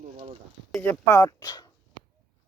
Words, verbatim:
এই যে পাট